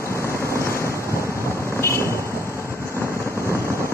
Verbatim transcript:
(no speech)